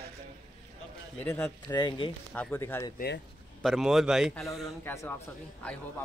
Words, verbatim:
मेरे साथ रहेंगे, आपको दिखा देते हैं प्रमोद भाई। हेलो एवरीवन, कैसे हो आप सभी? I hope